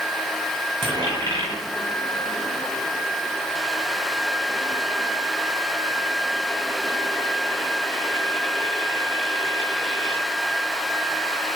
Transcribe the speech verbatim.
(no speech)